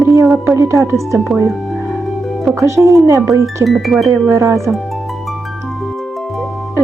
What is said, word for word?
Мріяла політати з тобою. Покажи їй небо, яке ми творили разом.